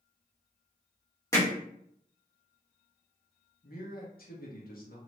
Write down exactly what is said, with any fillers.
Mere activity does not